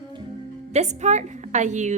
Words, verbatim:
This part I use